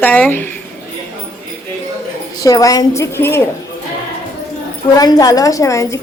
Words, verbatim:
काय शेवयांची खीर, पुरण झालं, शेवयांची